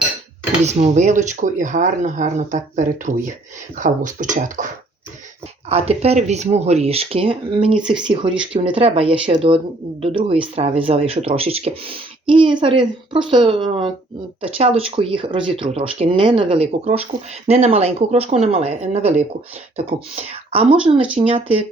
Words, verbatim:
візьму вилочку і гарно-гарно так перетрую халву спочатку. А тепер візьму горішки. Мені цих всіх горішків не треба, я ще до, до другої страви залишу трошечки. І зараз просто тачалочку їх розітру трошки. Не на велику крошку, не на маленьку крошку, на, мале, на велику таку. А можна начиняти